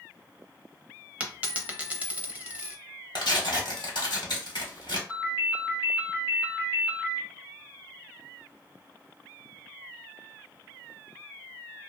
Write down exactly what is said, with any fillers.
(no speech)